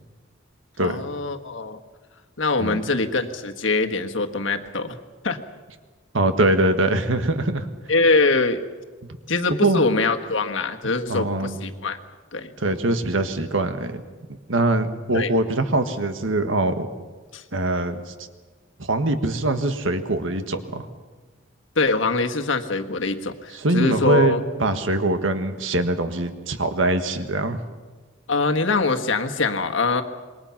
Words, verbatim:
对，哦，那我们这里更直接一点说 tomato，哦，对对对，因为其实不不是我们要过装啦，只是说不习哦，惯。对对，就是比较习惯而已。那我我比对，较好奇的是，哦，呃，黄梨不是算是水果的一种吗？对，黄梨是算水果的一种，所以你只是们会说，把水果跟咸的东西炒在一起，这样？呃，你让我想想哦，呃。